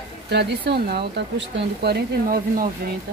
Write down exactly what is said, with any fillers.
Tradicional tá custando quarenta e nove reais e noventa centavos.